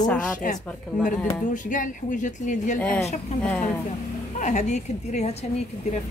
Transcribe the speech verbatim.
ساعات تبارك الله. ما رددوش كاع الحويجات اللي ديال العشاء كندخل فيها. اه هذه كديريها ثاني كديريها في